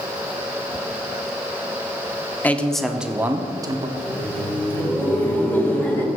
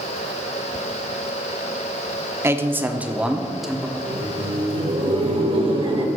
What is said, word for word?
eighteen seventy-one, Temple.